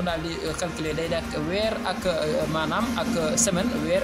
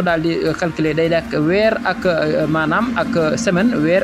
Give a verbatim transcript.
daal di calculer day nekk weer ak maanaam ak semaine weer